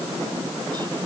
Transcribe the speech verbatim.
(no speech)